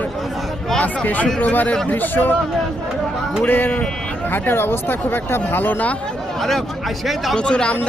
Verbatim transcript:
আজকে শুক্রবারের দৃশ্য, গুড়ের হাটের অবস্থা খুব একটা ভালো না, প্রচুর আমদানি।